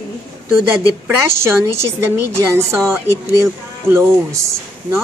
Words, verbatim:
to the depression, which is the median, so it will close, no?